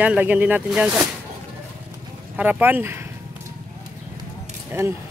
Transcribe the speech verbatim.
Yan, lagyan din natin dyan sa harapan. Yan.